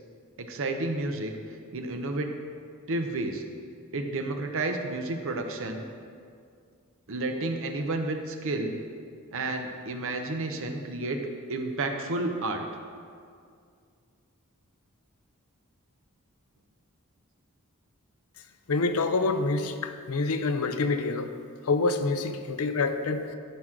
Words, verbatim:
exciting music in innovative ways. It democratized music production, letting anyone with skill and imagination create impactful art. When we talk about music, music and multimedia, how was music interacted